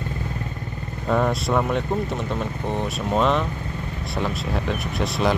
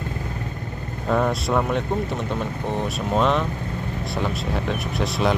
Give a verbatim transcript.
Assalamualaikum teman-temanku semua, salam sehat dan sukses selalu.